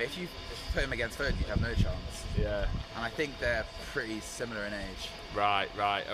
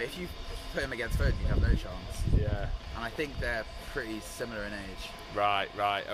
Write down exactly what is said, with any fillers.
If you put him against Foden, you have no chance. Yeah. And I think they're pretty similar in age. Right, right.